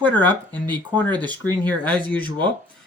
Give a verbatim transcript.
Twitter up in the corner of the screen here as usual.